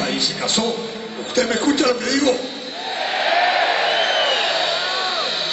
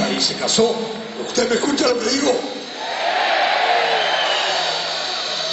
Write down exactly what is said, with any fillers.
Ahí se casó. ¿Usted me escucha lo que digo?